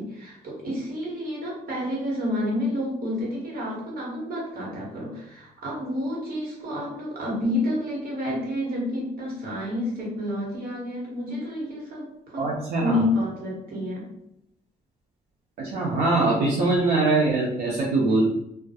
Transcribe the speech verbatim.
तो इसीलिए ना पहले के ज़माने में लोग बोलते थे कि रात को नाखून मत काटा करो। अब वो चीज़ को आप लोग अभी तक लेके बैठे हैं जबकि इतना साइंस टेक्नोलॉजी आ गया है, तो मुझे तो ये सब बहुत अच्छा। बुरी बात लगती है। अच्छा, हाँ, अभी समझ में आ रहा है ऐ- ऐसा क्यों बोल